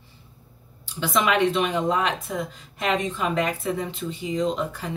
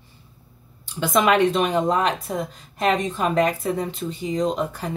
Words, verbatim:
But somebody's doing a lot to have you come back to them to heal a connection.